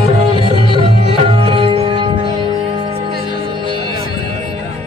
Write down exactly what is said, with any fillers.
(no speech)